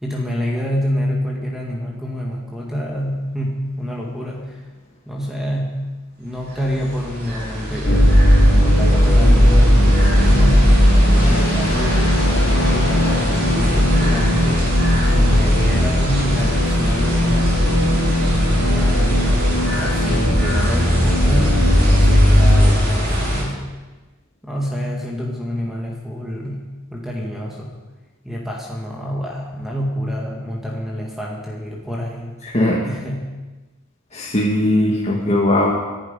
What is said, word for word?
Y también la idea de tener cualquier animal como de mascota, una locura. No sé, no optaría por un león, aunque me gustaría tener un gato, un gato chiquito, gigante, que diera una persona así, llena de mascotas, sería, no sé, siento que son animales full, full cariñosos. Y de paso, no, guau, una locura montar un elefante, ir por ahí. Sí, como que wow.